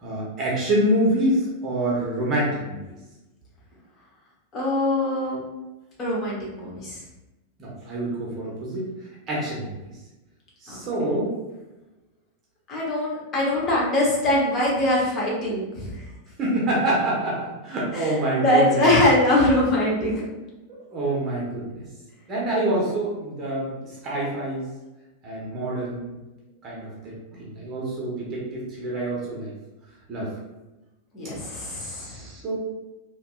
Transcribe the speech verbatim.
Uh, action movies or romantic movies? Uh, Romantic movies. No, I would go for opposite. Action movies. Okay. So, I don't I don't understand why they are fighting. oh my That's why goodness. I love romantic. Oh my goodness. And I also the sci-fis and modern kind of that thing. I also detective thriller. I also like love. Yes. So